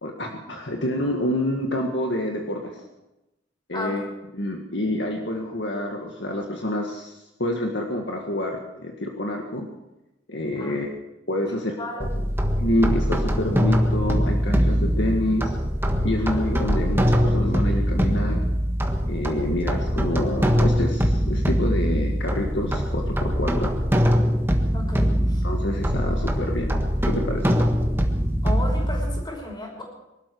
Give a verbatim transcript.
Tienen un, un campo de deportes. Ah, ok. Eh, mm, y ahí pueden jugar, o sea, las personas puedes rentar como para jugar eh, tiro con arco. Eh, puedes hacer picnic, está súper bonito, hay canchas de tenis y es muy grande, muchas personas van a ir a caminar. Eh, mira, es como este, es, este tipo de carritos cuatro por cuatro. Ok. Entonces está súper bien, ¿qué te parece? Oye, parece súper genial.